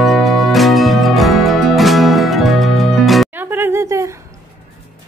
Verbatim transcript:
यहाँ पर रख देते हैं।